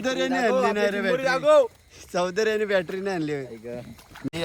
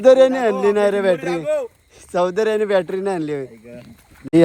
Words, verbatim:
चौधऱ्याने आणली नाही रे battery, चौधऱ्याने battery नाही आणली.